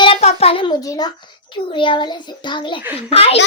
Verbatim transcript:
मेरा पापा ने मुझे ना चूड़िया वाले से उठा के ले